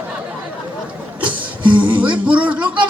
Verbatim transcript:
তুই পুরুষ লোকটা